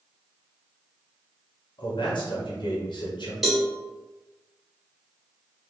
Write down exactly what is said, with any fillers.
"Oh, that stuff you gave me," said Chunky.